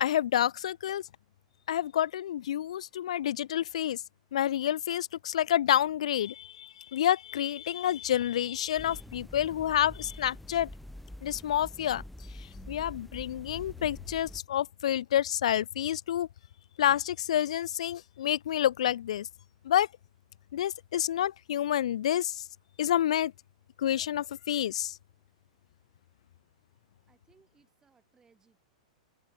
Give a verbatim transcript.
I have dark circles. I have gotten used to my digital face. My real face looks like a downgrade. We are creating a generation of people who have Snapchat dysmorphia. We are bringing pictures of filtered selfies to plastic surgeons saying, "Make me look like this." But this is not human. This is a myth equation of a face. I think it's uh, tragic.